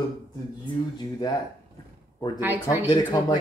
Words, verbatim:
Did you do that? Or did it come, did it come like